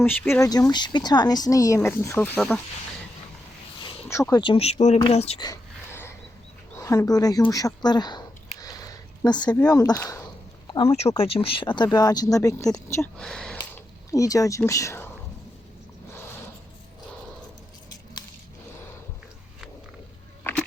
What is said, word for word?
Bir acımış. Bir tanesini yiyemedim sofrada. Çok acımış. Böyle birazcık hani böyle yumuşakları nasıl seviyorum da ama çok acımış. Tabii ağacında bekledikçe iyice acımış.